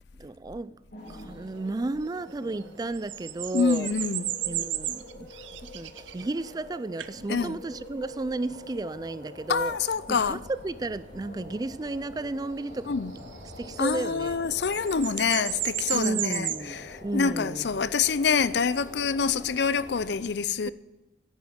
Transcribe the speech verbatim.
どうかな、まあまあ多分行ったんだけど、うんうん、でもイギリスは多分ね、私もともと自分がそんなに好きではないんだけど、ああそうか、家族いたらなんかイギリスの田舎でのんびりとか素敵そうだよね、うん、あそういうのもね素敵そうだね、うん、なんかそう私ね大学の卒業旅行でイギリス